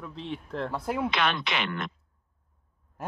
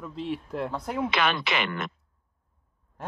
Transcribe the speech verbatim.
Beat. Ma sei un can Ken?